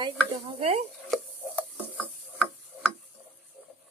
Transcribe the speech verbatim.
দিতে হবে।